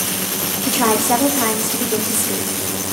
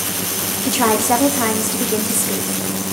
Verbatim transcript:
He tried several times to begin to speak.